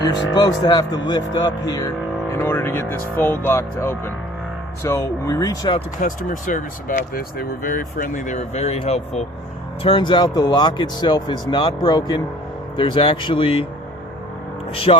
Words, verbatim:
You're supposed to have to lift up here in order to get this fold lock to open. So we reached out to customer service about this. They were very friendly, they were very helpful. Turns out the lock itself is not broken. There's actually a shock